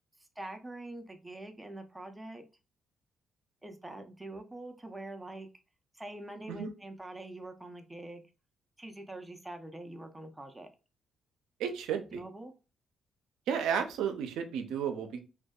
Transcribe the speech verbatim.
staggering the gig and the project, is that doable to where, like, say Monday, Mhm. Wednesday, and Friday you work on the gig, Tuesday, Thursday, Saturday you work on the project? It Is should that be. doable? Yeah, it absolutely should be doable be